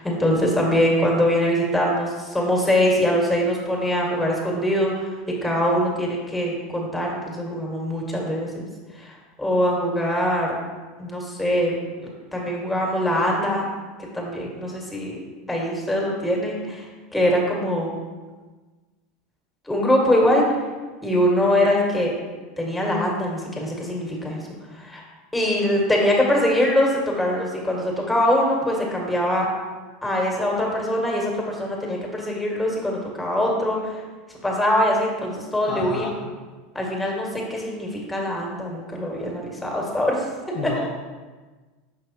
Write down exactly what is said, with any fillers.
Entonces también cuando viene a visitarnos, somos seis y a los seis nos pone a jugar escondido y cada uno tiene que contar, entonces jugamos muchas veces. O a jugar, no sé, también jugábamos la anda, que también, no sé si ahí ustedes lo tienen, que era como un grupo igual y uno era el que tenía la anda, ni siquiera sé qué significa eso. Y tenía que perseguirlos y tocarlos. Y cuando se tocaba uno, pues se cambiaba a esa otra persona y esa otra persona tenía que perseguirlos. Y cuando tocaba a otro, se pasaba y así. Entonces todos le huían. Ajá. Al final no sé qué significa la anda, nunca lo había analizado hasta ahora. No.